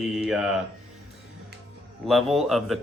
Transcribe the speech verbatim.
The uh, level of the